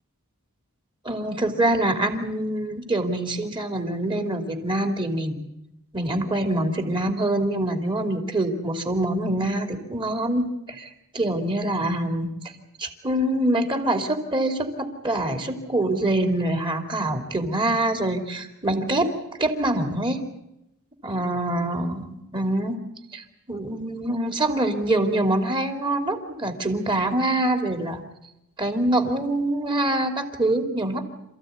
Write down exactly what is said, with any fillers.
Ờ, Thực ra là ăn kiểu mình sinh ra và lớn lên ở Việt Nam thì mình mình ăn quen món Việt Nam hơn, nhưng mà nếu mà mình thử một số món ở Nga thì cũng ngon, kiểu như là ừm, mấy các loại súp bê, súp bắp cải, súp củ dền, rồi há cảo kiểu Nga, rồi bánh kép kép mỏng ấy. Ờ, ừm, ừm, Xong rồi nhiều nhiều món hay ngon lắm, cả trứng cá Nga rồi là cánh ngỗng Nga các thứ nhiều lắm.